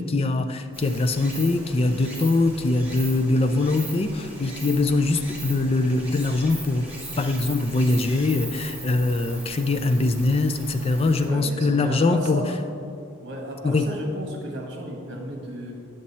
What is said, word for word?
qui a, qui a de la santé, qui a de temps, qui a de, de la volonté et qui a besoin juste de, de, de, de l'argent pour, par exemple, voyager, euh, créer un business, et cetera. Je pense que À l'argent part pour... ça, ouais, à part Oui. ça, je pense que l'argent, il permet de